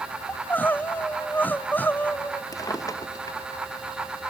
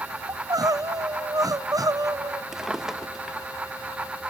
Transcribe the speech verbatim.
(no speech)